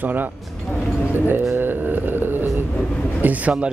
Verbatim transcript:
Sonra e, insanlar